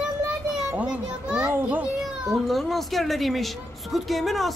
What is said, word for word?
Aa, oha, onlar askerleriymiş. Squid Game'in